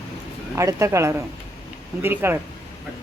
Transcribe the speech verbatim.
അടുത്ത കളറ് മുന്തിരി കളർ.